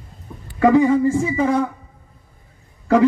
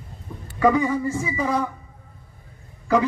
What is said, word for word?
कभी हम इसी तरह कभी